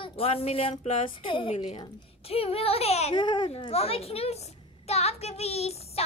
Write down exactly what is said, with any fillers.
One million plus two million. Two million. No, Mommy, can you stop giving me